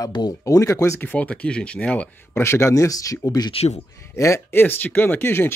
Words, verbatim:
Tá bom. A única coisa que falta aqui, gente, nela, para chegar neste objetivo, é este cano aqui, gente.